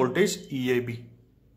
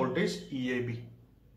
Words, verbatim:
voltage E A B.